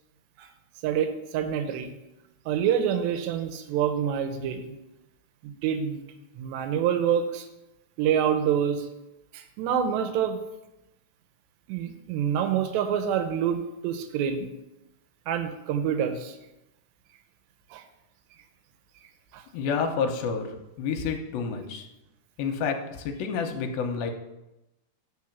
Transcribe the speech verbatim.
Sed- sedentary. Earlier generations worked miles daily, did manual works, play outdoors. Now most of now most of us are glued to screen and computers. Yeah, for sure. We sit too much. In fact, sitting has become like